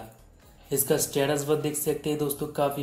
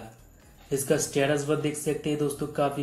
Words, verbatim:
इसका स्टेटस पर देख सकते हैं दोस्तों, काफी